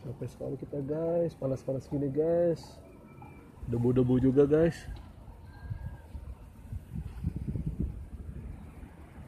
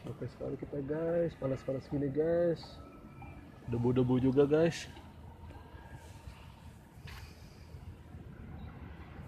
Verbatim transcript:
Capek sekali kita guys, panas-panas gini guys, debu-debu juga guys.